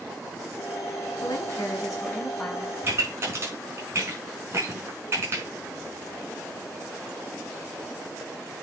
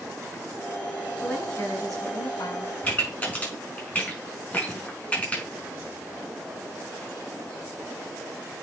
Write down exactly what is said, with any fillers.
Click here it is in the file.